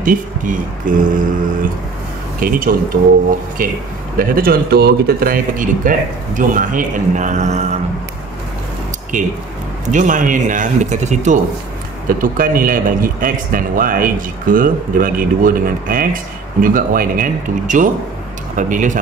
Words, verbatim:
tiga. Okey, ini contoh. Okey, dah satu contoh, kita try pergi dekat Jumahir enam. Okey, Jumahir enam dekat situ. Tentukan nilai bagi X dan Y jika dia bagi dua dengan X dan juga Y dengan tujuh apabila